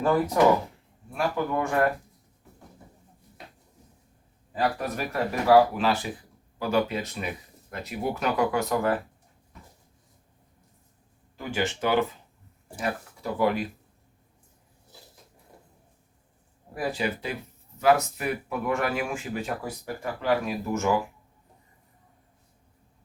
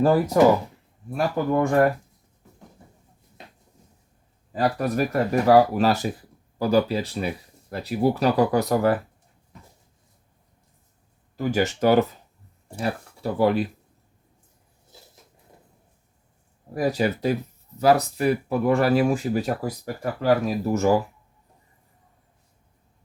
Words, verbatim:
No i co? Na podłoże, jak to zwykle bywa u naszych podopiecznych, leci włókno kokosowe, tudzież torf, jak kto woli. Wiecie, tej warstwy podłoża nie musi być jakoś spektakularnie dużo.